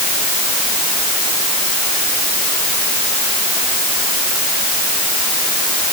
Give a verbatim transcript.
(no speech)